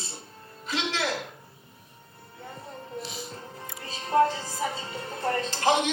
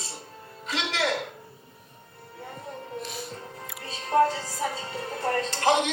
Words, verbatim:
근데 bir parçası sen TikTok'ta paylaştın.